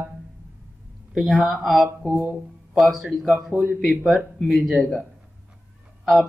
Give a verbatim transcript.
तो यहाँ आपको पाक स्टडीज़ का फुल पेपर मिल जाएगा। आप